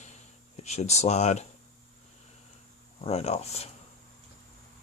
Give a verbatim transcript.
it should slide right off.